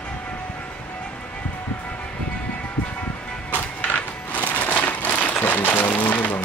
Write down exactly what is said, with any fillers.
Cari jalannya bang.